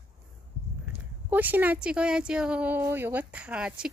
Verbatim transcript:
꽃이나 찍어야죠. 요거 다 찍,